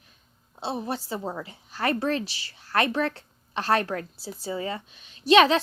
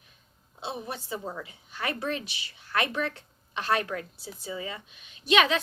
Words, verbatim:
Oh, what's the word? Hybrid, hybrid? A hybrid, said Celia. Yeah, that's